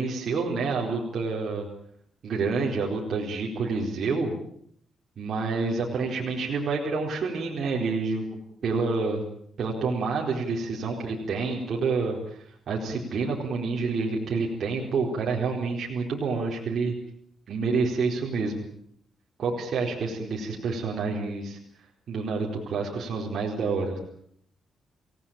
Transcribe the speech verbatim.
venceu, né, a luta grande, a luta de Coliseu, mas aparentemente ele vai virar um Chunin, né? Ele, pela, pela tomada de decisão que ele tem, toda a disciplina como ninja ele- que ele tem, pô, o cara é realmente muito bom. Eu acho que ele merecia isso mesmo. Qual que você acha que, assim, desses personagens do Naruto clássico são os mais da hora?